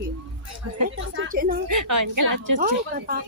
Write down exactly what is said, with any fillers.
Ito sa China. Oh, ini kan acus.